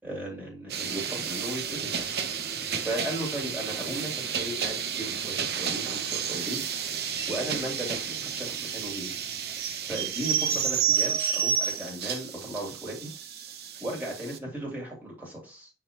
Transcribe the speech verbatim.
آآ ن ن يفضّل إن هو يتفصل. فقال له: "طيب أنا هاقوم مثلًا شايل معاك كيلو شوية صغيرين أو شوية صغيرين وأنا المال ده نفسه ما حدش يعرف مكانه إيه، فادّيني فرصة تلات أيام أروح أرجّع المال وأطلّعه لإخواتي وأرجع تاني تنفّذوا فيّا حُكم القصاص."